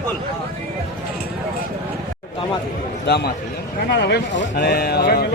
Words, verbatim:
દામાથી દામાથી અને